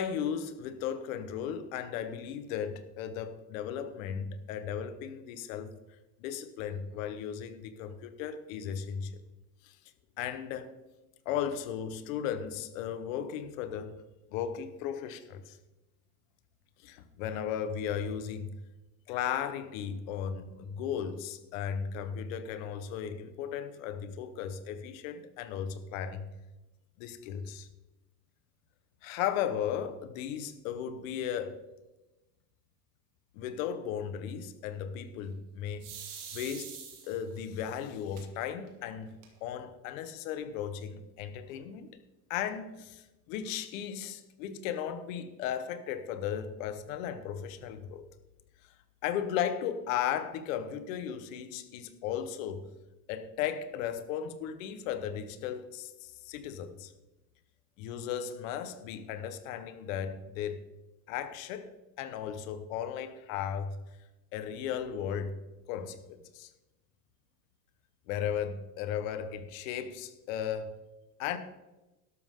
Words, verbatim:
use without control, and I believe that uh, the development uh, developing the self discipline while using the computer is essential. And also students uh, working for the working professionals, whenever we are using clarity on goals, and computer can also important for the focus efficient and also planning the skills. However, these would be a without boundaries, and the people may waste uh, the value of time and on unnecessary broaching entertainment, and which is which cannot be affected for the personal and professional growth. I would like to add the computer usage is also a tech responsibility for the digital s- citizens. Users must be understanding that their action and also online have a real world consequences. Wherever, wherever it shapes uh, and